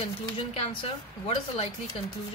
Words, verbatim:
Conclusion Cancer. What is the likely conclusion?